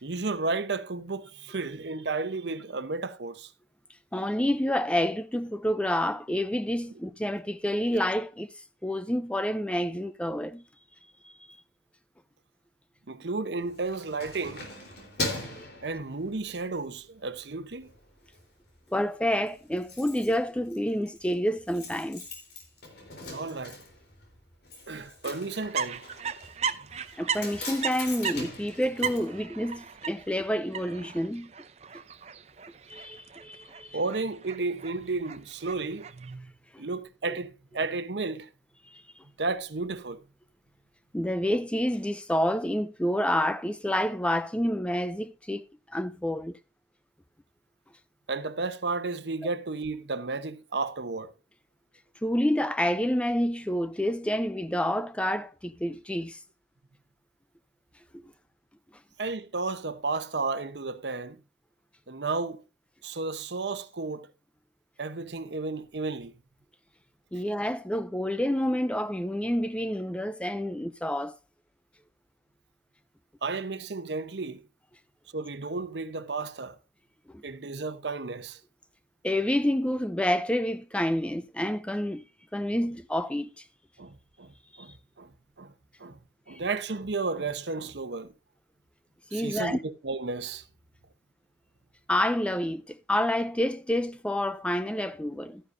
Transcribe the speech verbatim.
You should write a cookbook filled entirely with uh, metaphors. Only if you are agreed to photograph every dish thematically like it's posing for a magazine cover. Include intense lighting and moody shadows. Absolutely. Perfect. A food deserves to feel mysterious sometimes. All right. Permission time. A permission time, prepare to witness a flavor evolution. Pouring it in, it in slowly. Look at it at it melt. That's beautiful. The way cheese dissolves in pure art is like watching a magic trick unfold. And the best part is we get to eat the magic afterward. Truly the ideal magic show, taste and without card trick- tricks. I'll toss the pasta into the pan. And now, so the sauce coat everything even evenly. Yes, the golden moment of union between noodles and sauce. I am mixing gently so we don't break the pasta. It deserves kindness. Everything cooks better with kindness. I am con- convinced of it. That should be our restaurant slogan. Season Season with kindness. I love it. All I taste taste for final approval.